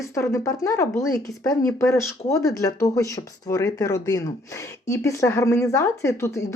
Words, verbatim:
Зі сторони партнера були якісь певні перешкоди для того, щоб створити родину. І після гармонізації тут